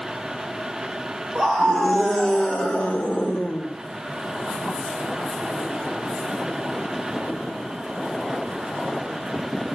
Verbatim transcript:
(no speech)